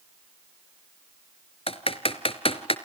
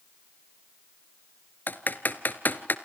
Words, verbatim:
(no speech)